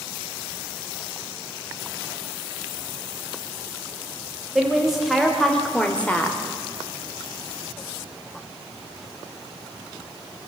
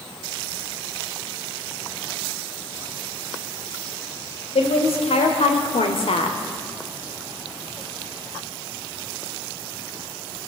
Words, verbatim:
Goodwin's Chiropractic Corn Salve.